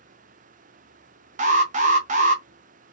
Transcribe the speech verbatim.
(no speech)